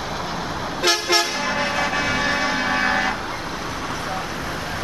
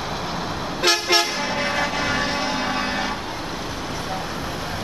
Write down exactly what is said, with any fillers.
(no speech)